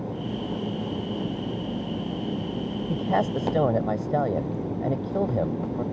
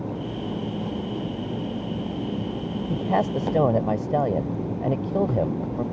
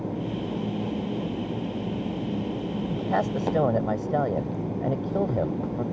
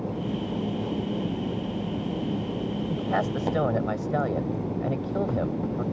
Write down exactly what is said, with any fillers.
He cast the stone at my stallion, and it killed him for